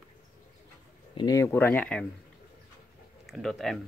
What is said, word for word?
Ini ukurannya M, dot M.